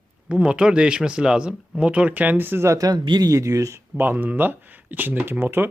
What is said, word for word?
Bu motor değişmesi lazım. Motor kendisi zaten bin yedi yüz bandında içindeki motor.